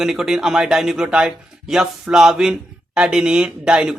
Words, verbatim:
Nicotine amide dinucleotide या फ्लाविन adenine dinucleotide.